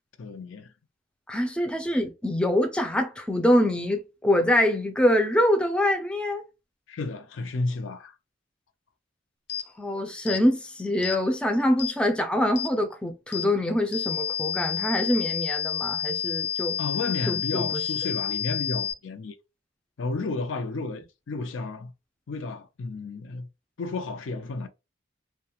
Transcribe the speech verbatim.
土豆泥。啊，所以它是油炸土豆泥裹在一个肉的外面？是的，很神奇吧？好神奇，我想象不出来炸完后的苦土豆泥会是什么口感，它还是绵绵的吗？还是就啊，外就面比较就不是？酥脆吧，里面比较绵密。然后肉的话有肉的肉香儿，味道，嗯，不说好吃也不说难。